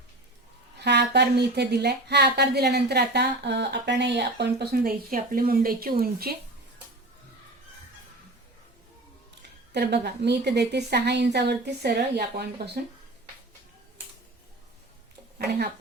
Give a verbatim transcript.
हा आकार मी इथे दिलाय. हा आकार दिल्यानंतर आता आपण या पॉइंट पासून द्यायची आपली मुंड्याची उंची. तर बघा मी इथे देते सहा इंचावरती सरळ या पॉइंट पासून आणि हा